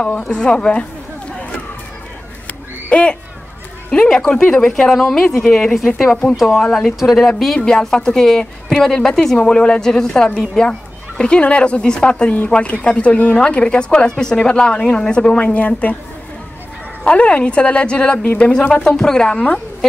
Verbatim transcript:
Ciao Zoe. E lui mi ha colpito perché erano mesi che rifletteva appunto alla lettura della Bibbia, al fatto che prima del battesimo volevo leggere tutta la Bibbia, perché io non ero soddisfatta di qualche capitolino, anche perché a scuola spesso ne parlavano e io non ne sapevo mai niente. Allora ho iniziato a leggere la Bibbia, mi sono fatta un programma e